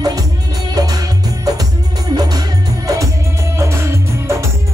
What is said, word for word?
(no speech)